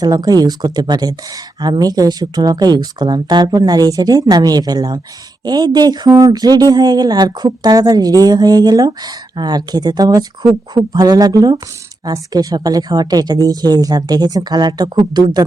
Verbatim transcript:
আস্ত লঙ্কা ইউজ করতে পারেন, আমি শুকনো লঙ্কা ইউজ করলাম। তারপর নাড়িয়ে চাড়িয়ে নামিয়ে ফেললাম। এই দেখুন রেডি হয়ে গেল, আর খুব তাড়াতাড়ি রেডি হয়ে গেল, আর খেতে তো আমার কাছে খুব খুব ভালো লাগলো। আজকে সকালে খাওয়াটা এটা দিয়ে খেয়ে দিলাম। দেখেছেন কালারটা খুব দুর্দান্ত।